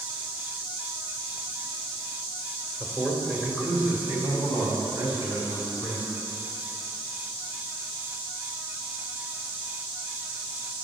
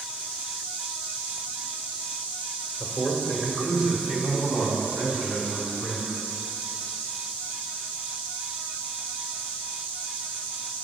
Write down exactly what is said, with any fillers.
The fourth and conclusive signal alarm message will ring.